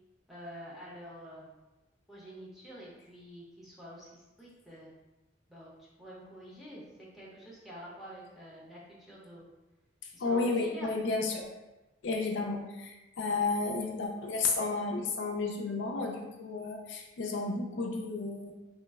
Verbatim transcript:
euh, à leur euh, progéniture et puis qu'ils soient aussi stricts. Euh, bon, tu pourrais me corriger, c'est quelque chose qui a un rapport avec euh, la culture de, qui sont Oui, oui, originaires. oui, bien sûr, évidemment. Euh, évidemment, ils sont, ils sont musulmans, du coup, euh, ils ont beaucoup de,